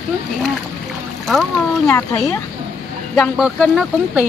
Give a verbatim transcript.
Chị ha. Ở nhà Thủy á, gần bờ kênh nó cũng tìm